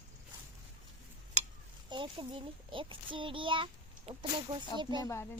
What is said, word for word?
एक दिन एक चिड़िया अपने घोंसले पे